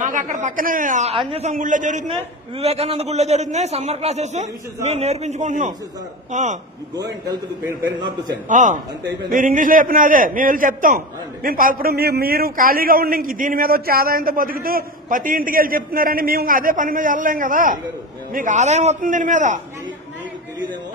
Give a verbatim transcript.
మాకు అక్కడ పక్కనే ఆంజనేయ గుళ్ళో జరుగుతున్నాయి, వివేకానంద గుళ్ళో జరుగుతున్నాయి సమ్మర్ క్లాసెస్ మేము నేర్పించుకుంటున్నాం. మీరు ఇంగ్లీష్ లో చెప్పిన అదే మేము వెళ్ళి చెప్తాం. మేము ఇప్పుడు మీరు ఖాళీగా ఉండి ఇంక దీని మీద వచ్చి ఆదాయంతో బతుకుతూ ప్రతి ఇంటికి వెళ్ళి చెప్తున్నారని మేము అదే పని మీద వెళ్ళలేం కదా. మీకు ఆదాయం వస్తుంది దీని మీద.